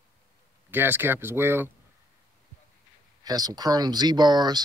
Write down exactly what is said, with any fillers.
gas cap as well. Has some chrome Z-bars.